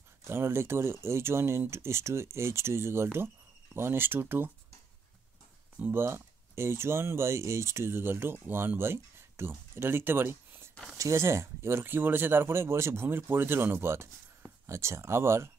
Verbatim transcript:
তো আমরা লিখতে পারি H one into is to H two is equal to one is to two বা H one by H two is equal to one by two, এটা লিখতে পারি। ঠিক আছে, এবার কি বলেছে তারপরে বলেছে ভূমির পরিধির অনুপাত। আচ্ছা, আবার